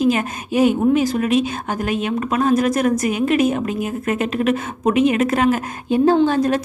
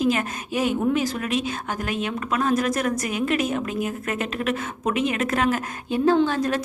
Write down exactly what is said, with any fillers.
நீங்கள் ஏய் உண்மையை சொல்லுடி, அதில் எம்ட்டு பணம் அஞ்சு லட்சம் இருந்துச்சு எங்கடி அப்படிங்க கேட்டுக்கிட்டு பிடிங்கி எடுக்கிறாங்க. என்ன உங்கள் அஞ்சு லட்சம்